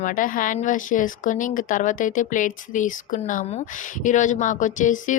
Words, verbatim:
అనమాట. Hand wash చేసుకొని ఇంక తర్వాత అయితే ప్లేట్స్ తీసుకున్నాము. ఈరోజు మాకు వచ్చేసి